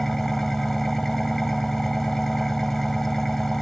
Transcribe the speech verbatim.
(no speech)